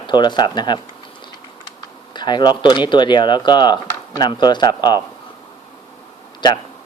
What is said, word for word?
โทรศัพท์นะครับคลายล็อกตัวนี้ตัวเดียวแล้วก็นำโทรศัพท์ออกจาก